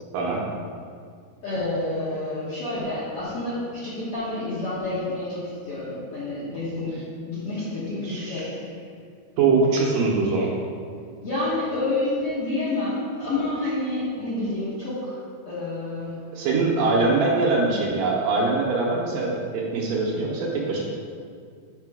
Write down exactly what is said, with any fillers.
Sana? Eee, şöyle, aslında küçüklükten beri İzlanda'ya gitmeyi çok istiyorum. Hani gezin gitmek istediğim ilk yer. Soğukçusunuz o zaman. Yani öyle diyemem ama hani ne bileyim çok eee, Senin ailenden gelen bir şey mi ya? Ailenle beraber mi seyahat etmeyi seviyorsun yoksa tek başına?